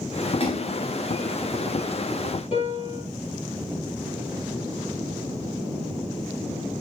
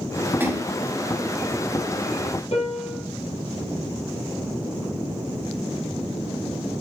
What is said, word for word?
(no speech)